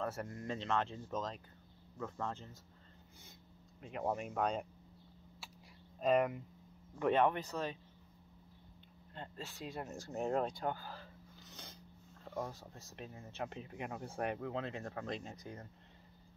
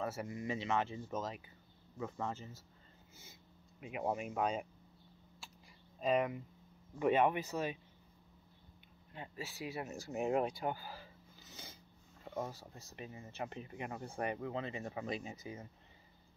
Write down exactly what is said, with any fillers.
I say mini margins, but like rough margins. You get what I mean by it. Um, but yeah, obviously this season it's going to be really tough for us, obviously being in the Championship again. Obviously we want to be in the Premier League next season,